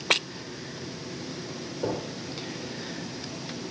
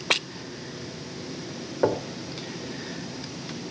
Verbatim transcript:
(no speech)